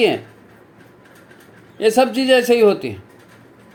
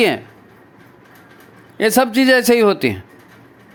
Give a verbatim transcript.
हैं। ये सब चीज़ें ऐसे ही होती हैं।